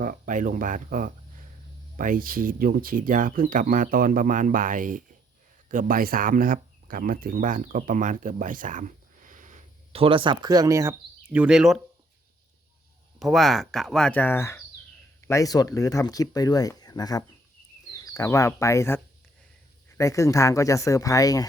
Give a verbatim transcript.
ก็ไปโรงพยาบาลก็ไปฉีดยงฉีดยาเพิ่งกลับมาตอนประมาณบ่ายเกือบบ่ายสามนะครับกลับมาถึงบ้านก็ประมาณเกือบบ่ายสามโทรศัพท์เครื่องนี้ครับอยู่ในรถเพราะว่ากะว่าจะไลฟ์สดหรือทำคลิปไปด้วยนะครับกะว่าไปทักได้ครึ่งทางก็จะเซอร์ไพรส์ไง